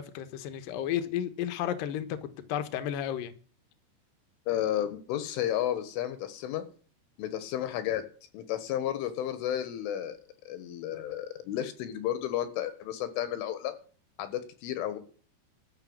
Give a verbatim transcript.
في الكاليستينكس، او ايه ايه إيه الحركه اللي انت كنت بتعرف تعملها قوي يعني؟ أه بص، هي اه بس هي متقسمة متقسمة حاجات متقسمة برضه، يعتبر زي ال ال الليفتنج برضه، اللي هو انت مثلا تعمل عقلة عدات كتير، او